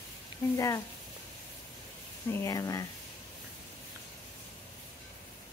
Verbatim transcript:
Thấy chưa? Đi ra mà.